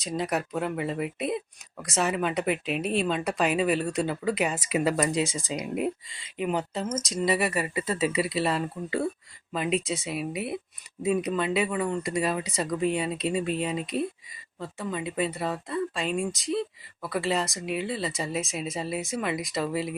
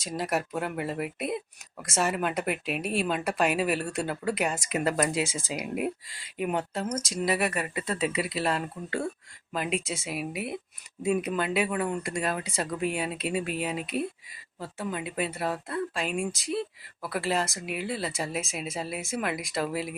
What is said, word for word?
చిన్న కర్పూరం బిళ్ళబెట్టి ఒకసారి మంట పెట్టేయండి. ఈ మంట పైన వెలుగుతున్నప్పుడు గ్యాస్ కింద బంద్ చేసేసేయండి. ఈ మొత్తము చిన్నగా గరిటెతో దగ్గరికి ఇలా అనుకుంటూ మండిచ్చేసేయండి. దీనికి మండే గుణం ఉంటుంది కాబట్టి సగ్గు బియ్యానికి బియ్యానికి మొత్తం మండిపోయిన తర్వాత పైనుంచి ఒక గ్లాసు నీళ్లు ఇలా చల్లేసేయండి. చల్లేసి మళ్ళీ స్టవ్ వెలిగి